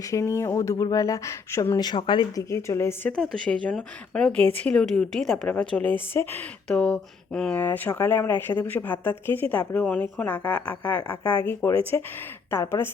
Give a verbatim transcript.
সে নিয়ে ও দুপুরবেলা মানে সকালের দিকে চলে এসছে তো তো সেই জন্য মানে ও গেছিলো ডিউটি, তারপরে আবার চলে এসছে। তো সকালে আমরা একসাথে বসে ভাত টাত খেয়েছি, তারপরে অনেকক্ষণ আঁকা আঁকা আঁকা আঁকি করেছে। তারপরে